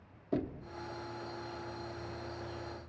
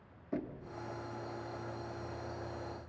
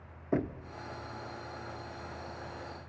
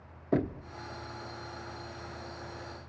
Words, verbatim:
(no speech)